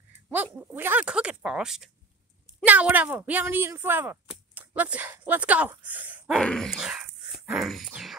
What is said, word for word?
Well, we gotta cook it first. Now, whatever. We haven't eaten forever. Let's let's go.